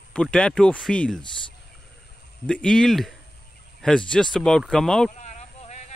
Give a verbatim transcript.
potato fields. The yield has just about come out.